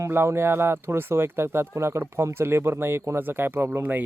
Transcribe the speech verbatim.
लावण्याला थोडंसं वैतागतात, कुणाकडे फॉर्मचं लेबर नाही आहे, कोणाचं काय प्रॉब्लेम नाही.